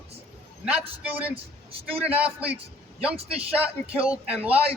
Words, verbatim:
not students, student athletes, youngsters shot and killed, and lives